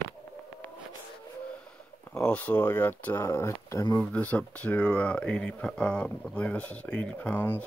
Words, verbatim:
Also, I got, uh, I moved this up to uh, eighty, um, I believe this is eighty pounds.